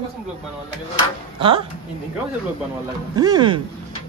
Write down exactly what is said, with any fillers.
हम लोग बनवा लगे। हाँ हिंदी का ब्लॉग बनवा लगे।